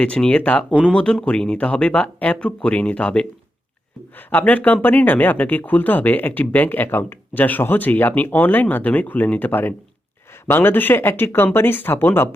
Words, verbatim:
বেছে নিয়ে তা অনুমোদন করিয়ে নিতে হবে বা অ্যাপ্রুভ করিয়ে নিতে হবে। আপনার কোম্পানির নামে আপনাকে খুলতে হবে একটি ব্যাংক অ্যাকাউন্ট, যা সহজেই আপনি অনলাইন মাধ্যমে খুলে নিতে পারেন। বাংলাদেশে একটি কোম্পানি স্থাপন বা